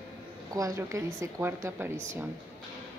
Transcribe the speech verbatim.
Cuadro que dice Cuarta aparición.